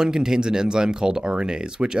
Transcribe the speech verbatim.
One contains an enzyme called R N Ase, which